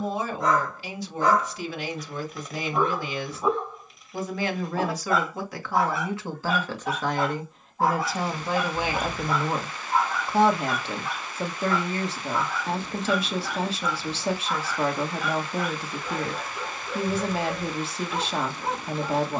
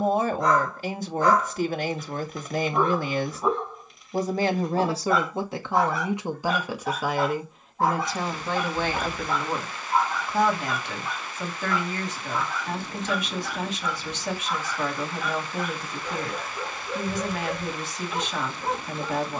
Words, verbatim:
Moore, or Ainsworth, Stephen Ainsworth, his name really is, was a man who ran a sort of what they call a mutual benefit society in a town right away up in the north, Cloudhampton, some thirty years ago. As contemptuous fashion his reception of Spargo had now wholly disappeared. He was a man who had received a shock, and a bad one.